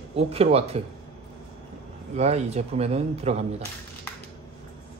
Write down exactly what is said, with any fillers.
오 킬로와트가 이 제품에는 들어갑니다.